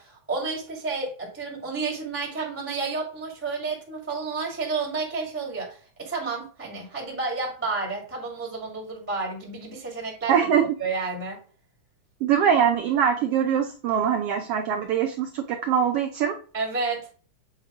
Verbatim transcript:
Onu işte şey atıyorum onun yaşındayken bana ya yok mu şöyle etme falan olan şeyler ondayken şey oluyor. E tamam hani hadi ben yap bari. Tamam o zaman olur bari gibi gibi seçenekler de oluyor yani. Değil mi? Yani illa ki görüyorsun onu hani yaşarken. Bir de yaşınız çok yakın olduğu için. Evet.